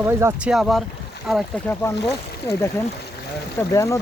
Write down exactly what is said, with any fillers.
সবাই যাচ্ছি আবার আর একটা খেপ আনবো। এই দেখেন একটা ব্যানও